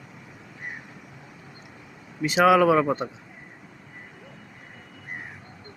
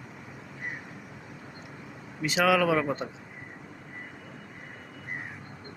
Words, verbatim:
বিশাল বড় পতাকা।